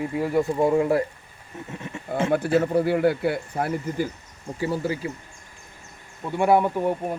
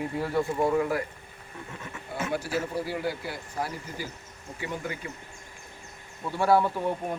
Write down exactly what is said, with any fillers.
P L Joseph അവറുകളുടെ മറ്റ് ജനപ്രതിനിധികളുടെയൊക്കെ സാന്നിധ്യത്തിൽ മുഖ്യമന്ത്രിക്കും പൊതുമരാമത്ത് വകുപ്പ്